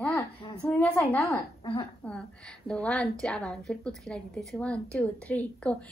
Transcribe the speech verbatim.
야, 승리나 사이나. 너 one, two, 아마 핏 붙게 라이디. one, two, three, go.